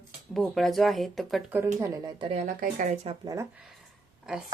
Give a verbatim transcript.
भोपळा जो आहे तो कट करून झालेला आहे. तर याला काय करायचं आपल्याला